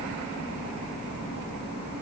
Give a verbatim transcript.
(no speech)